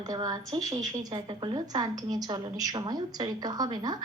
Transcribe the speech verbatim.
দেওয়া আছে সেই সেই জায়গাগুলো চান্টিংয়ের চলনের সময় উচ্চারিত হবে না।